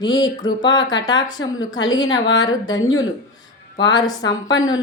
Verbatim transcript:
నీ కృపా కటాక్షములు కలిగిన వారు ధన్యులు, వారు సంపన్నులు.